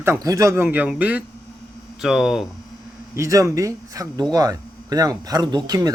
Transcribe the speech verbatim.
일단 구조 변경 및 저 이전비 싹 녹아요. 그냥 바로 녹힙니다.